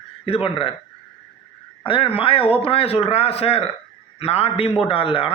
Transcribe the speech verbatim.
இது பண்ணுறார். அதே மாயா ஓப்பனாக சொல்கிறா, சார் நான் டீம் போட்டு ஆடல,